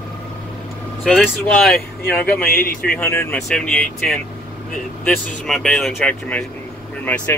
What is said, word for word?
So this is why, you know, I've got my eighty-three hundred and my seventy-eight ten. This is my Behlen tractor, my, my